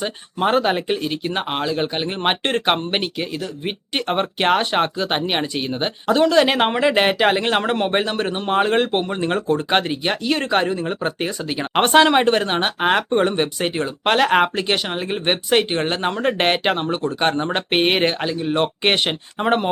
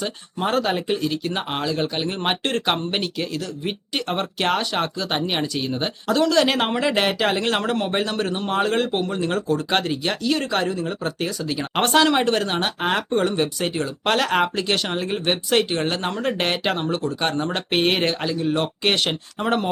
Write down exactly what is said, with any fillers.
മറുതലക്കിൽ ഇരിക്കുന്ന ആളുകൾക്ക് അല്ലെങ്കിൽ മറ്റൊരു കമ്പനിക്ക് ഇത് വിറ്റ് അവർ ക്യാഷ് ആക്കുക തന്നെയാണ് ചെയ്യുന്നത്. അതുകൊണ്ട് തന്നെ നമ്മുടെ ഡാറ്റ അല്ലെങ്കിൽ നമ്മുടെ മൊബൈൽ നമ്പർ ഒന്നും ആളുകളിൽ പോകുമ്പോൾ നിങ്ങൾ കൊടുക്കാതിരിക്കുക. ഈ ഒരു കാര്യവും നിങ്ങൾ പ്രത്യേകം ശ്രദ്ധിക്കണം. അവസാനമായിട്ട് വരുന്നതാണ് ആപ്പുകളും വെബ്സൈറ്റുകളും. പല ആപ്ലിക്കേഷൻ അല്ലെങ്കിൽ വെബ്സൈറ്റുകളിൽ നമ്മുടെ ഡാറ്റ നമ്മൾ കൊടുക്കാറുണ്ട്. നമ്മുടെ പേര് അല്ലെങ്കിൽ ലൊക്കേഷൻ, നമ്മുടെ